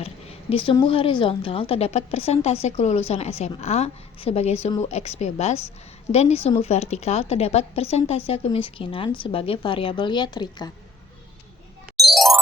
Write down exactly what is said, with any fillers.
Di sumbu horizontal terdapat persentase kelulusan S M A sebagai sumbu X bebas, dan di sumbu vertikal terdapat persentase kemiskinan sebagai variabel Y terikat.